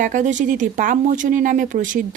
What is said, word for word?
একাদশী তিথি পাপ মোচনী নামে প্রসিদ্ধ।